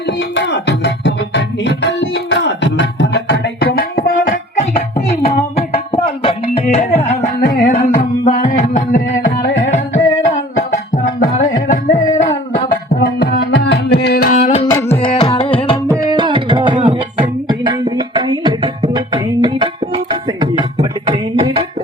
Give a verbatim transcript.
கிடைக்கும் கையத்தி மாவடித்தால் வல்லே கையில் எடுத்து தேங்கி விட்டு